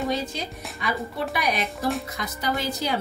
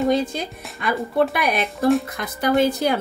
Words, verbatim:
হয়েছে আর উপরটা একদম খাস্তা হয়েছে।